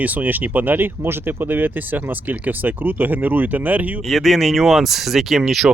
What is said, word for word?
І сонячні панелі можете подивитися, наскільки все круто, генерують енергію. Єдиний нюанс, з яким нічого